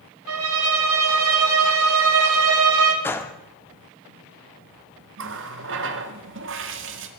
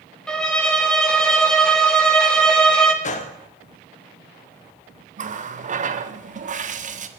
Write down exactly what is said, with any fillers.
(no speech)